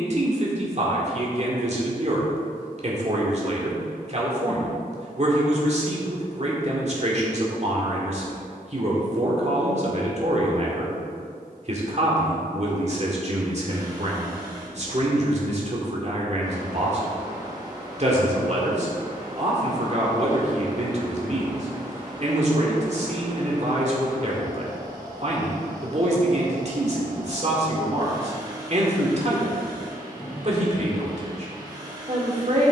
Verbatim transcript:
In eighteen fifty-five, he again visited Europe, and four years later, California, where he was received with great demonstrations of honor and respect. He wrote four columns of editorial matter. His copy, Whitley says Julius Henry Grant, strangers mistook for diagrams of Boston. Dozens of letters, often forgot whether he had been to his meetings, and was ready to see and advise with everything. Finally, the boys began to tease him with saucy remarks, and threw typing, but he paid no attention. I'm afraid